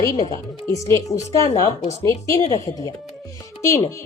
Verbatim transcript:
लगा, इसलिए उसका नाम उसने तीन रख दिया। तीन